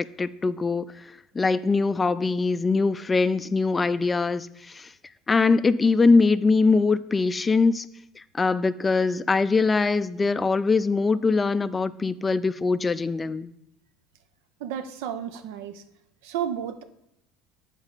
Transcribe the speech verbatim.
expected to go, like new hobbies, new friends, new ideas. And it even made me more patient, uh, because I realized there always more to learn about people before judging them. That sounds nice. So both